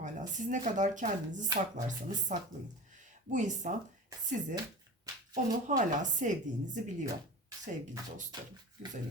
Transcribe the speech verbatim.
hala. Siz ne kadar kendinizi saklarsanız saklayın. Bu insan sizi, onu hala sevdiğinizi biliyor sevgili dostlarım. Güzel.